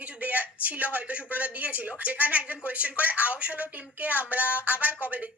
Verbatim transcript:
কিছু দেয়া ছিল, হয়তো সুব্রতা দিয়েছিল, যেখানে একজন কোয়েশ্চেন করে আওশালো টিমকে আমরা আবার কবে দেখতে